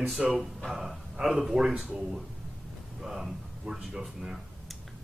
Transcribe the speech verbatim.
And so, uh, out of the boarding school, um, where did you go from there?